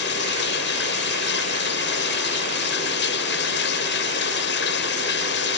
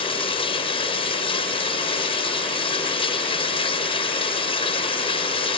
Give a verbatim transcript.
(no speech)